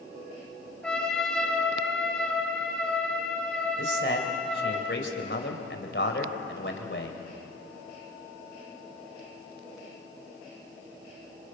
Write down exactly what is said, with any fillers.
This said, she embraced the mother and the daughter and went away.